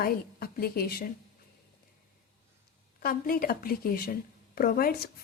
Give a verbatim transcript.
file application. Complete application provides